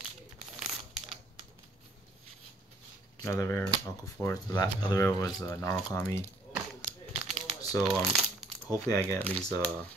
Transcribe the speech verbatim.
Another rare Aquaforce. The last other rare was uh, Narukami. So um, hopefully I get at least uh,